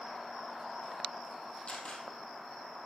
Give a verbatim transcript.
(no speech)